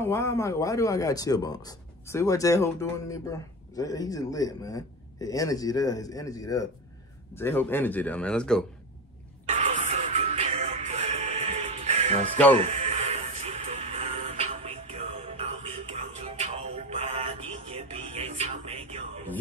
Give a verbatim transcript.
Why am I, why do I got chill bumps? See what J-Hope doing to me, bro? He's just lit, man. His energy there, his energy there. J-Hope energy there, man. Let's go. Let's go.